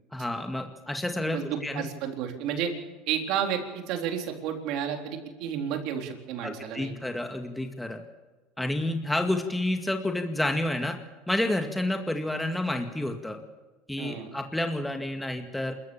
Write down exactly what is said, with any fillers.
हां, मग अशा सगळ्या एकदम गोष्टी आहे ना दुःखास्पद गोष्टी. म्हणजे एका व्यक्तीचा जरी सपोर्ट मिळाला, तरी किती हिंमत येऊ शकते माणसाला, अगदी नाही का? खरं, अगदी खरं. आणि ह्या गोष्टीचं कुठे जाणीव आहे ना, माझ्या घरच्यांना, परिवारांना माहिती होतं, की हां. आपल्या मुलाने नाहीतर